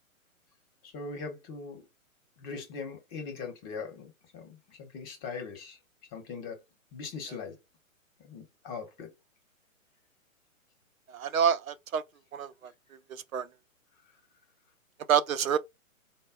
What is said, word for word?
So we have to dress them elegantly, uh, some, something stylish, something that business-like outfit. I know I, I talked to one of my previous partners about this earlier.